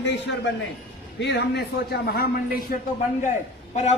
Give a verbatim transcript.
मंडलेश्वर बनने। फिर हमने सोचा महामंडलेश्वर तो बन गए, पर अब